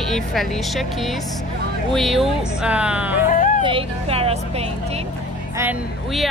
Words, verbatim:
If Alicia Keys will uh, take Clara's painting, and we